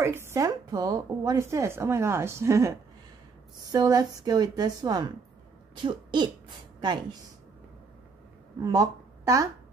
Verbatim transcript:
For example, what is this? Oh my gosh. So let's go with this one. To eat, guys. 먹다